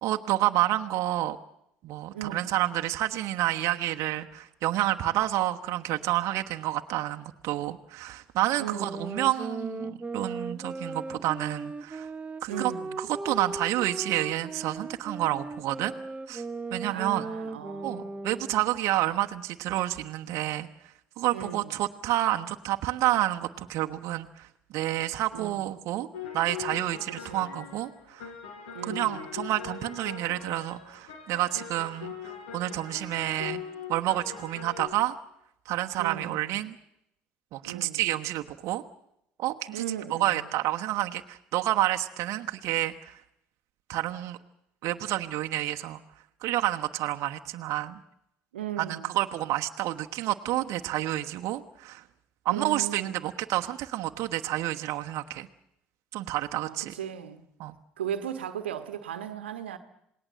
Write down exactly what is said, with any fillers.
어, 너가 말한 거, 뭐, 다른 음, 사람들의 사진이나 이야기를 영향을 받아서 그런 결정을 하게 된 것 같다는 것도 나는 그건 운명론적인 것보다는 그것, 그것도 난 자유의지에 의해서 선택한 거라고 보거든? 왜냐면, 음, 어, 어, 외부 자극이야 얼마든지 들어올 수 있는데, 그걸 보고 음, 좋다, 안 좋다 판단하는 것도 결국은 내 음, 사고고, 나의 자유의지를 통한 거고, 음, 그냥 정말 단편적인 예를 들어서 내가 지금 오늘 점심에 뭘 먹을지 고민하다가 다른 사람이 음, 올린 뭐 음, 김치찌개 음식을 보고 어? 김치찌개 음, 먹어야겠다라고 생각하는 게 너가 말했을 때는 그게 다른 외부적인 요인에 의해서 끌려가는 것처럼 말했지만 나는 음, 그걸 보고 맛있다고 느낀 것도 내 자유의지고 안 먹을 수도 음, 있는데 먹겠다고 선택한 것도 내 자유의지라고 생각해. 좀 다르다, 그치? 그치. 어, 그 외부 자극에 어떻게 반응하느냐